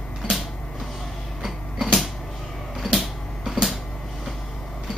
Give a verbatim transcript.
(no speech)